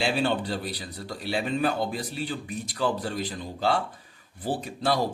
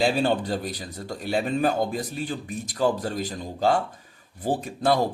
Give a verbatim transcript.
eleven observation है, तो eleven में ऑब्वियसली जो बीच का ऑब्जर्वेशन होगा वो कितना होगा